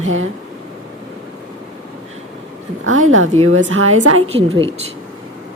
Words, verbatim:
here. And I love you as high as I can reach.